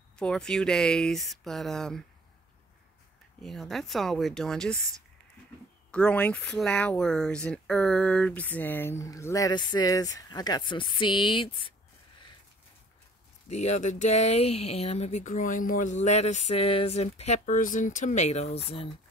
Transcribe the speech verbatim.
for a few days, but um, you know, that's all we're doing. Just growing flowers and herbs and lettuces. I got some seeds the other day, and I'm gonna be growing more lettuces and peppers and tomatoes, and